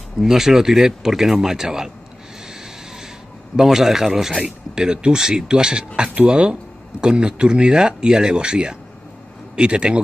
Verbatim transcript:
No se lo tiré porque no es mal chaval. Vamos a dejarlos ahí. Pero tú sí, tú has actuado con nocturnidad y alevosía. Y te tengo